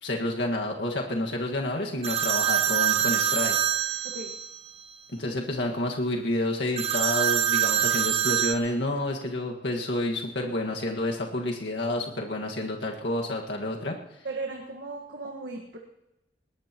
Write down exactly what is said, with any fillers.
ser los ganadores, o sea, pues no ser los ganadores, sino trabajar con, con Strike. Ok. Entonces empezaban como a subir videos editados, digamos, haciendo explosiones. No, es que yo pues soy súper bueno haciendo esta publicidad, súper bueno haciendo tal cosa, tal otra. Pero eran como, como muy